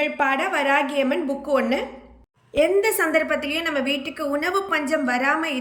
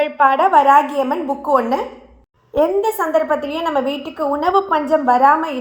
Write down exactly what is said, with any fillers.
பாட வராகியம்மன் புக்கு ஒன்று. எந்த சந்தர்ப்பத்திலையும் நம்ம வீட்டுக்கு உணவு பஞ்சம் வராமல்